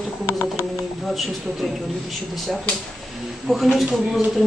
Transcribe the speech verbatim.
Було затримані двадцять шостого третього дві тисячі десятого. Коханівського було затримано